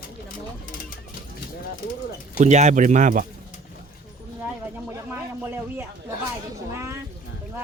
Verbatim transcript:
คุณยายบริมาบ่คุณยายว่ายังบ่อยากมายังบ่แล้วเวียกระบายจังสิมา